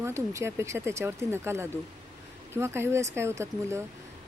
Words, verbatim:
किंवा तुमची अपेक्षा त्याच्यावरती नका लादू. किंवा काही वेळेस काय होतात मुलं,